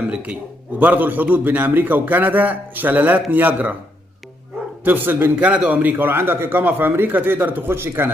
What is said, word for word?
الأمريكية. وبرضه الحدود بين أمريكا وكندا شلالات نياجرا تفصل بين كندا وأمريكا، ولو عندك إقامة في أمريكا تقدر تخش كندا.